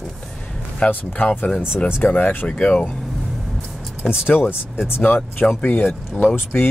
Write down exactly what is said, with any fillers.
have some confidence that it's going to actually go. And still, it's it's not jumpy at low speed.